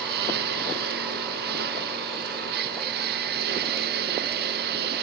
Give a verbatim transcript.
(no speech)